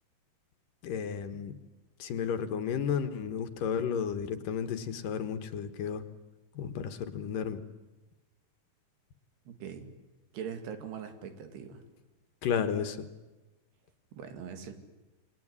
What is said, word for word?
Em, si me lo recomiendan, me gusta verlo directamente sin saber mucho de qué va, como para sorprenderme. Ok, quieres estar como a la expectativa. Claro, eso. Bueno, es el